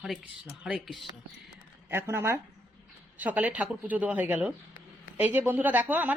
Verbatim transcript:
হরে কৃষ্ণ হরে কৃষ্ণ। এখন আমার সকালে ঠাকুর পুজো দেওয়া হয়ে গেল। এই যে বন্ধুরা দেখো আমার